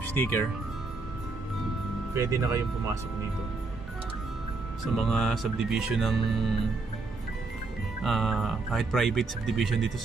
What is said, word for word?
sticker, pwede na kayong pumasok dito sa mga subdivision ng uh, kahit private subdivision dito